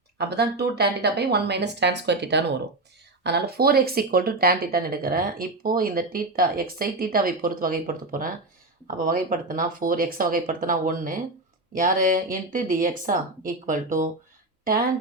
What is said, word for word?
அப்போ தான் two tan theta by one minus tan square தீட்டான்னு வரும். அதனால் four X equal to tan thetaன்னு எடுக்கிறேன். இப்போது இந்த தீட்டா எக்ஸை தீட்டாவை பொறுத்து வகைப்படுத்த போகிறேன். அப்போ வகைப்படுத்தினா ஃபோர் எக்ஸை வகைப்படுத்தினா ஒன்று யார் இன்ட்டு டிஎக்ஸா ஈக்குவல் டு tan